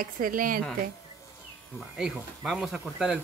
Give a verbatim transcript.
Excelente. Ajá. Hijo, vamos a cortar el